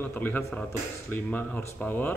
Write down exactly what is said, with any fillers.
terlihat seratus lima horsepower.